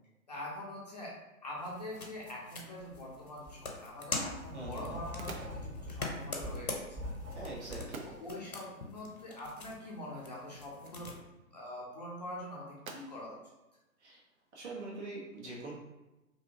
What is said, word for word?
তা এখন হচ্ছে আমাদের যে এখনকার যে বর্তমান সময় আমাদের বড় বড় স্বপ্ন রয়ে গেছে, ওই স্বপ্নতে আপনার কি মনে হয় যে আমাদের স্বপ্নগুলো পূরণ করার জন্য আমাদের কি করা উচিত? আসলে মনে করি যে কোনো